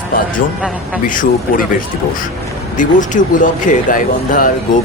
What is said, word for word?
পাঁচ জুন বিশ্ব পরিবেশ দিবস। দিবসটি উপলক্ষে গাইবান্ধার